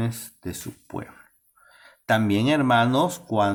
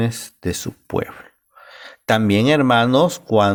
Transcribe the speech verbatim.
de su pueblo. También, hermanos, cuando